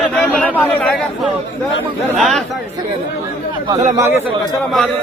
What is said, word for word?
चला मागे सरका, चला मागे